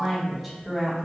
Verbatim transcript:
language throughout